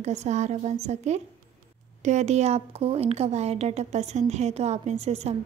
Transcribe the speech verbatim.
का सहारा बन सके। तो यदि आपको इनका बायोडाटा पसंद है तो आप इनसे